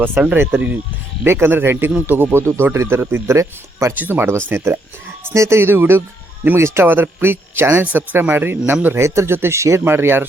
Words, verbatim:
ಸಣ್ಣ ರೈತರಿಗೆ ಬೇಕಂದರೆ ರೆಂಟಿಗೂ ತೊಗೋಬೋದು, ದೊಡ್ಡ ರೈತರ ಇದ್ದರೆ ಪರ್ಚೇಸು ಮಾಡ್ಬೋದು ಸ್ನೇಹಿತರೆ. ಸ್ನೇಹಿತರೆ, ಇದು ವಿಡಿಯೋ ನಿಮಗೆ ಇಷ್ಟವಾದರೆ ಪ್ಲೀಸ್ ಚಾನೆಲ್ ಸಬ್ಸ್ಕ್ರೈಬ್ ಮಾಡಿರಿ, ನಮ್ಮದು ರೈತರ ಜೊತೆ ಶೇರ್ ಮಾಡಿರಿ. ಯಾರು